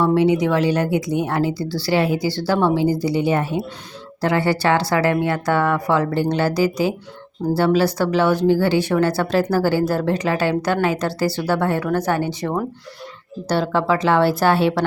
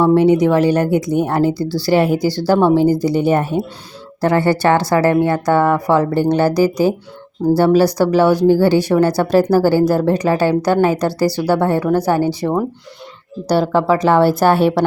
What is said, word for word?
मम्मीने दिवाळीला घेतली आणि ती दुसरी आहे ती सुद्धा मम्मीनेच दिलेली आहे. तर अशा चार साड्या मी आता फॉल बिल्डिंगला देते. जमलंच तर ब्लाऊज मी घरी शिवण्याचा प्रयत्न करेन जर भेटला टाईम तर, नाहीतर ते सुद्धा बाहेरूनच आणेन शिवून. तर कपाट लावायचं आहे पण